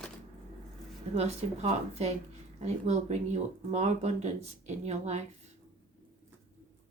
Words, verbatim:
the most important thing, and it will bring you more abundance in your life.